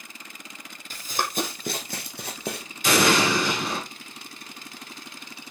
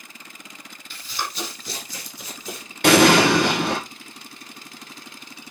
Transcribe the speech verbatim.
(no speech)